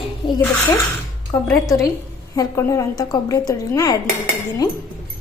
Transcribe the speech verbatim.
ಈಗ ಇದಕ್ಕೆ ಕೊಬ್ಬರಿ ತುರಿ ಹೆರ್ಕೊಂಡಿರೋಂಥ ಕೊಬ್ಬರಿ ತುರಿನ ಆ್ಯಡ್ ಮಾಡ್ತಿದ್ದೀನಿ.